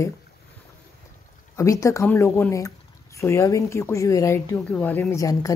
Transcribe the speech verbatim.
अभी तक हम लोगों ने सोयाबीन की कुछ वैरायटियों के बारे में जानकारी